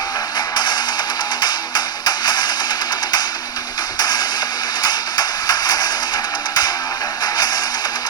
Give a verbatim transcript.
(no speech)